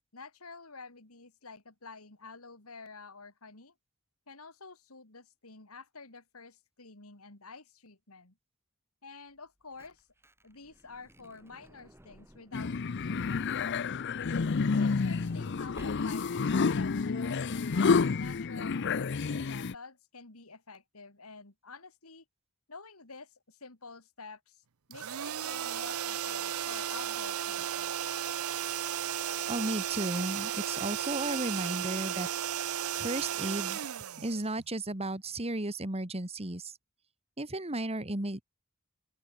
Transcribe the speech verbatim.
Natural remedies like applying aloe vera or honey can also soothe the sting after the first cleaning and ice treatment. And of course, these are for minor stings without severe damage. Since your sting half-life is short, these natural prevention methods can be effective. And honestly, knowing these simple steps makes it feel worth it for outdoor cleansing. Oh, me too. It's also a reminder that first aid is not just about serious emergencies. Even minor imi-